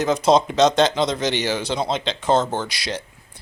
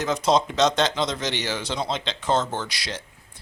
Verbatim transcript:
I've talked about that in other videos. I don't like that cardboard shit.